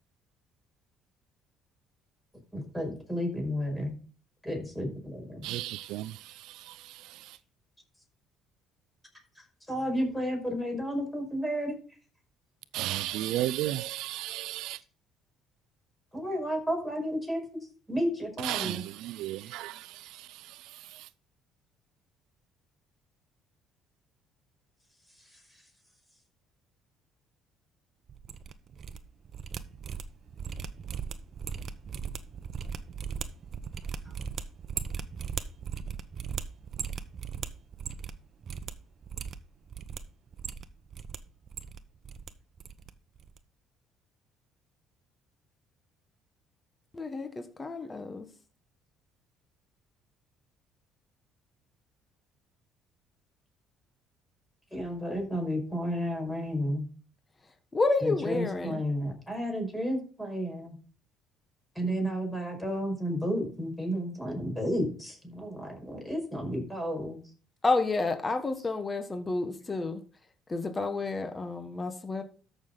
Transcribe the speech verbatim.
But sleeping weather, good sleeping weather. This is fun. So have you planned for the McDonald's open Saturday? I'll be right there. All right, well, hopefully I get a chance to meet you. Yeah. Who the heck is Carlos? Yeah, but it's gonna be pouring out raining. What are you wearing? I had a dress plan. And then I was like, I throw on some boots and people playing boots. I was like, well, it's gonna be cold. Oh yeah, I was gonna wear some boots too. Cause if I wear um my sweat